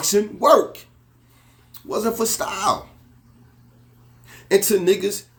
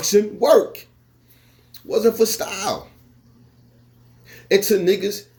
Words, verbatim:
action work. Wasn't for style. And to niggas